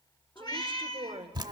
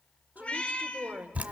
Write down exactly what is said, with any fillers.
Reach the door.